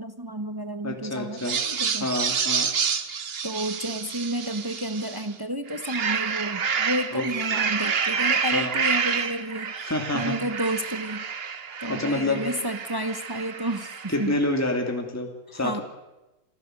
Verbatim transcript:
सामान वगैरह लेके अच्छा जाना अच्छा था ना मुझे हाँ कहीं। हाँ तो जैसे ही मैं डब्बे के अंदर एंटर हुई तो सामने वो वो एकदम ओके हैरान देख के कह रहे अरे तू हाँ यहाँ पे क्या कर रही है। मैंने कहा दोस्त भी। तो अच्छा मेरे लिए मतलब सरप्राइज था ये तो। कितने लोग जा रहे थे मतलब साथ में? हाँ